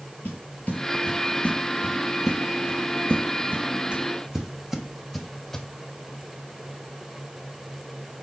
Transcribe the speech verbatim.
(no speech)